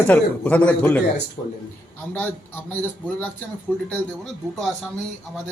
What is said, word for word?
কোথা থেকে ধরলেন? আমরা আপনাকে জাস্ট বলে রাখছি, আমি ফুল ডিটেল দেবো না। দুটো আসামি আমাদের